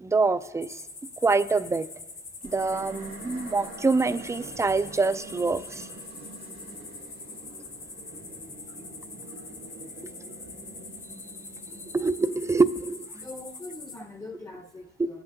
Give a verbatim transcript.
The Office, quite a bit. The mockumentary style just works. The Office is another classic.